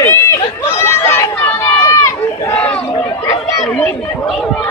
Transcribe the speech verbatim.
Let's go, let's go.